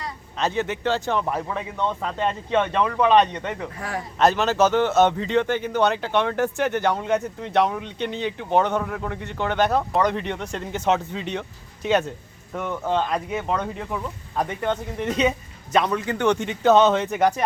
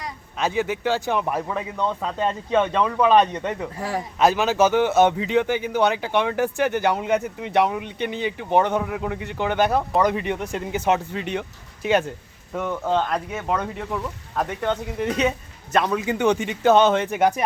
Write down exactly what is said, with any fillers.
আজকে দেখতে পাচ্ছ আমার ভাইপোটা কিন্তু আমার সাথে আছে, কি জামুল পাড়া আজকে, তাই তো? আজ মানে গত ভিডিওতে কিন্তু অনেকটা কমেন্ট এসছে যে জামুল গাছে তুমি জামুলকে নিয়ে একটু বড় ধরনের কোনো কিছু করে দেখাও, বড় ভিডিও তো সেদিনকে শর্টস ভিডিও, ঠিক আছে? তো আজকে বড় ভিডিও করব। আর দেখতে পাচ্ছ কিন্তু এদিকে জামুল কিন্তু অতিরিক্ত হওয়া হয়েছে গাছে।